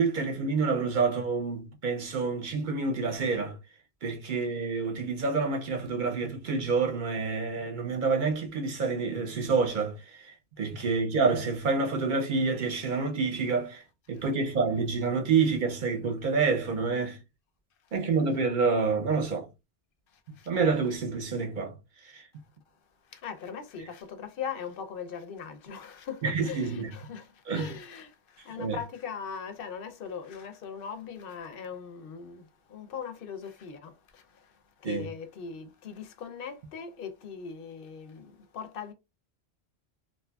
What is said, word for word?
Il telefonino l'avrò usato penso in cinque minuti la sera, perché ho utilizzato la macchina fotografica tutto il giorno e non mi andava neanche più di stare ne- sui social, perché chiaro, se fai una fotografia ti esce la notifica e poi che fai? Leggi la notifica e stai col telefono, e è anche un modo per, eh, non lo so, a me ha dato questa impressione qua. Eh, per me sì, la fotografia è un po' come il giardinaggio. Eh, sì, sì. È una Eh, pratica, cioè non è solo, non è solo un hobby, ma è un, un po' una filosofia sì. che ti, ti disconnette e ti porta